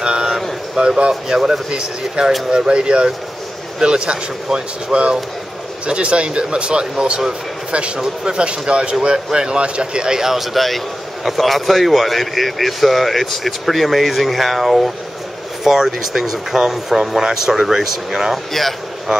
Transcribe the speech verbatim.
um, mobile, you know, whatever pieces you're carrying on the radio, little attachment points as well. So just aimed at much slightly more sort of professional professional guys who are wearing a life jacket eight hours a day. I'll, I'll tell you what, it, it, it's uh, it's it's pretty amazing how far these things have come from when I started racing. You know. Yeah. Uh,